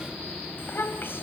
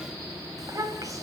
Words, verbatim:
Thanks.